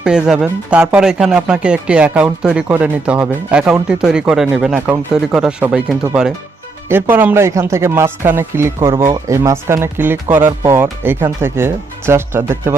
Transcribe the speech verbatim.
পেয়ে যাবেন। তারপর এখানে আপনাকে একটি অ্যাকাউন্ট তৈরি করে নিতে হবে, অ্যাকাউন্টটি তৈরি করে নেবেন। অ্যাকাউন্ট তৈরি করা সবাই কিন্তু পারে। এরপর আমরা এখান থেকে মাঝখানে ক্লিক করব। এই মাঝখানে ক্লিক করার পর এখান থেকে জাস্ট দেখতে